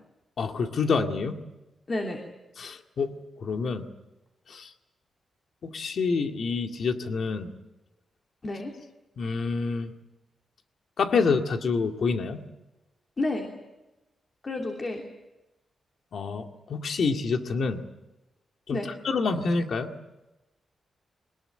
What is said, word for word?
아 그걸 둘 다 아니에요? 네네. 어 그러면 혹시 이 디저트는 네. 음 카페에서 자주 보이나요? 네. 그래도 꽤 어 혹시 이 디저트는 좀 네. 짭조름한 편일까요?